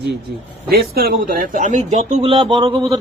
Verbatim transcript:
জি জি race করে কবুতর। আমি যতগুলা বড় কবুতর